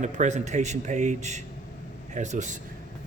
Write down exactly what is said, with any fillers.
The presentation page has those